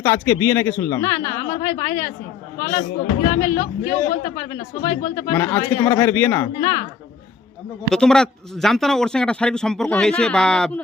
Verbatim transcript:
আজকে বিয়ে নাকি শুনলাম? না না, আমার ভাই বাইরে আছে, পলাশ গ্রামের লোক কেউ বলতে পারবে না, সবাই বলতে পারবে। মানে আজকে তোমার ভাইয়ের বিয়ে না? না। তো তোমরা জানতো না ওর সঙ্গে একটা শারীরিক সম্পর্ক হয়েছে বা